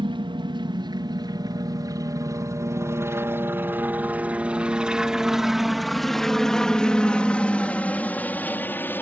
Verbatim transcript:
(no speech)